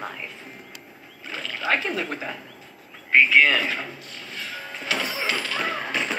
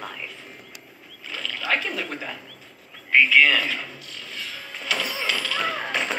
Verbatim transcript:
Knife. I can live with that. Begin.